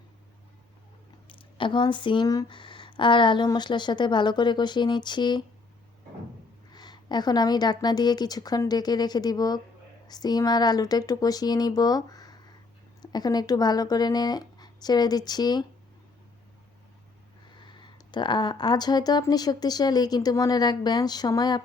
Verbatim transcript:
এখন সিম আর আলু মশলার সাথে ভালো করে কষিয়ে নিচ্ছি। এখন আমি ঢাকনা দিয়ে কিছুক্ষণ ঢেকে রেখে দিব। সিম আর আলুটা একটু কষিয়ে নিব। এখন একটু ভালো করে ছেড়ে দিচ্ছি। তো আজ হয়তো আপনি শক্তিশালী, কিন্তু মনে রাখবেন সময়